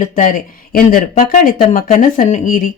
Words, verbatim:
ಎಂದರು. ಪಕಾಳೆ ತಮ್ಮ ಕನಸನ್ನು ಈ